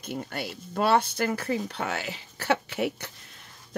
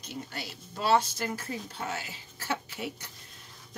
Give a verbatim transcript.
Making a Boston cream pie cupcake.